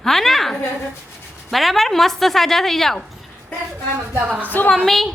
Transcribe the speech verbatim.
હા ના બરાબર મસ્ત સાજા થઈ જાઓ શું મમ્મી